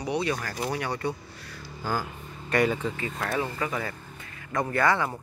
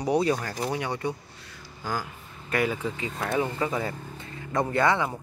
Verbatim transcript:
bố gieo hạt luôn đó nha cô chú. Đó. Cây là cực kỳ khỏe luôn, rất là đẹp. Đồng giá là một